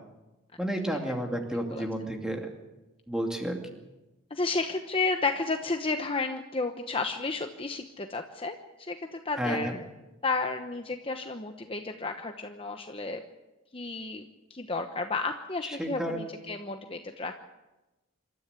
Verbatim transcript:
মানে এটা আমি আমার ঠিক ব্যক্তিগত জীবন বলেছেন। থেকে বলছি আরকি। আচ্ছা সেক্ষেত্রে দেখা যাচ্ছে যে ধরেন কেউ কিছু আসলেই সত্যিই শিখতে চাচ্ছে। সেক্ষেত্রে হ্যাঁ, তাদের হ্যাঁ। তার নিজেকে আসলে মোটিভেটেড রাখার জন্য আসলে কি, কি দরকার? বা আপনি আসলে সেই কিভাবে ধরেন নিজেকে মোটিভেটেড রাখেন?